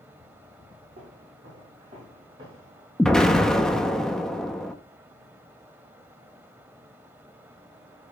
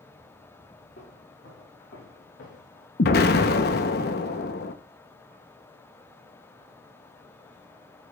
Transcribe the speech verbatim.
(no speech)